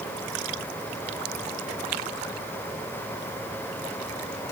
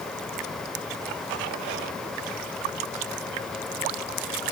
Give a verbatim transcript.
(no speech)